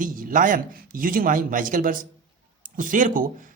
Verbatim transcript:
The lion using my magical words. उस शेर को